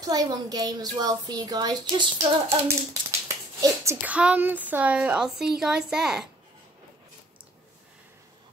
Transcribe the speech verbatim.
play one game as well for you guys, just for um it to come. So I'll see you guys there.